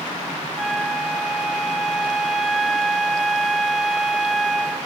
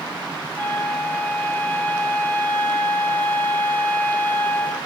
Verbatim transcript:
(no speech)